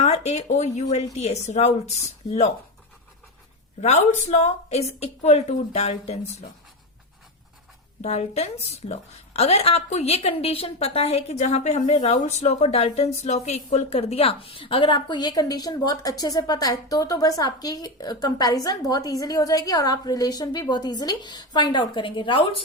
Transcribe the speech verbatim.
R A O U L T S, Raoult's law. Raoult's law is equal to Dalton's law. Dalton's law. अगर आपको ये condition पता है कि जहां पे हमने राउल्ट्स लॉ को डाल्टन्स लॉ के इक्वल कर दिया, अगर आपको ये कंडीशन बहुत अच्छे से पता है तो तो बस आपकी कंपैरिजन बहुत इजीली हो जाएगी और आप रिलेशन भी बहुत इजीली फाइंड आउट करेंगे. राउल्ट्स